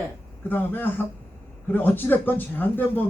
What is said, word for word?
그 다음에 그래 어찌됐건 제한된 범위